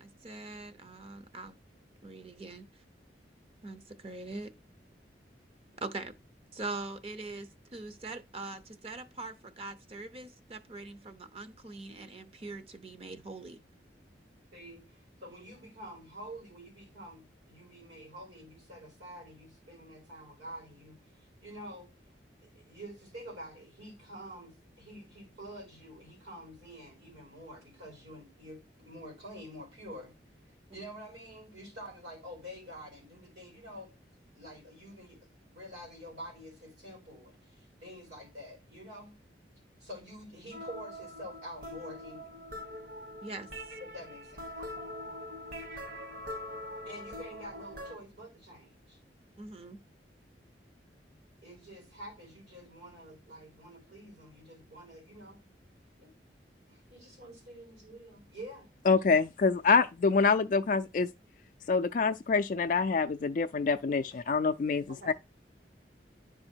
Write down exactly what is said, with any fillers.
I said, um, I'll read again. Consecrated. Okay, so it is to set uh to set apart for God's service, separating from the unclean and impure, to be made holy. See, so when you become holy, when you become you be made holy, and you set aside and you spending that time with God, and you, you know, you just think about it. He comes, he he floods you, and he comes in even more because you you're more clean, more pure. You know what I mean? You're starting to like obey God and do the things, you know, like using, realizing your body is his temple, things like that, you know? So you, he pours himself out more in you. Yes. If that makes sense. And you ain't got no choice but to change. Mm-hmm. It just happens. You just want to, like, want to please him. You just want to, you know. You just want to stay in his will. Yeah. Okay, because I the when I looked up it's so the consecration that I have is a different definition. I don't know if it means the okay. same.